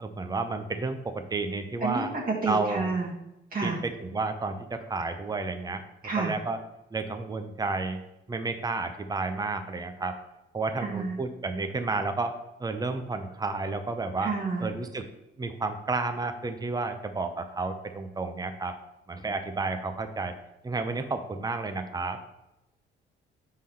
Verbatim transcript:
เออ เหมือนว่ามันเป็นเรื่องปกติในที่ว่า เป็นเรื่องปกตเริาค่ะ คค่ิดไปะ ถึงว่าตอนที่จะขายด้วย อะไรเงี้ย คตอ่นแรกะ ก็เลยกังวลใจ ไม่ ไม่กล้าอธิบายมาก อะไรเงี้ยครับ เพราะว่าทาองนู้นพูดา แบบนี้ขึ้นมา เราก็ เออ เริ่มผ่อนคลาย แล้วก็แบบว่า ค่เออ ะ รู้สึกมีความกล้ามากขึ้นที่ว่าจะบอกกับเขาไปตรง ๆ เงี้ยครับ เหมือนไปอธิบายให้เขาเข้าใจ ยังไงวันนี้ขอบคุณมากเลยนะครับ